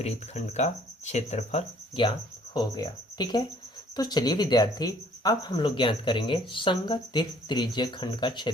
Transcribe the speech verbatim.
वृत्तखंड का क्षेत्रफल ज्ञात हो गया। ठीक है, तो चलिए विद्यार्थी अब हम लोग ज्ञात करेंगे संगत दीर्घ त्रिज्यीय खंड का क्षेत्र